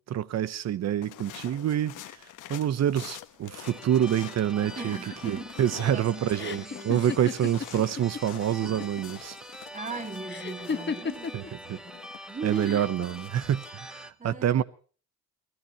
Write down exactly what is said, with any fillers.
trocar essa ideia aí contigo e vamos ver os, o futuro da internet e o que, que reserva pra gente. Vamos ver quais são os próximos famosos anônimos. Ai, meu Deus. É melhor não, né? Até mais.